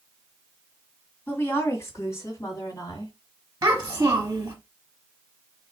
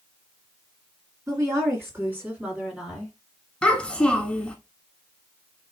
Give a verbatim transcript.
Well, we are exclusive, Mother and I. Awesome.